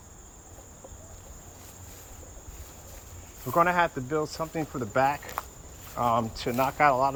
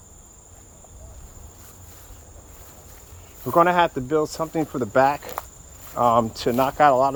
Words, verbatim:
We're going to have to build something for the back um, to knock out a lot of